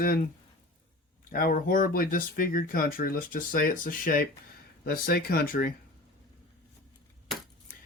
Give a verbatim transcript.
in our horribly disfigured country. Let's just say it's a shape. Let's say country.